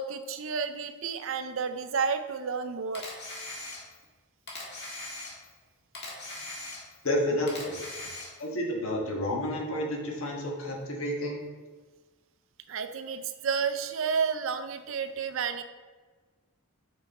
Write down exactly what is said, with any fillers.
curiosity and the desire to learn more. Definitely. What's it about the Roman Empire that you find so captivating? I think it's the sheer longevity and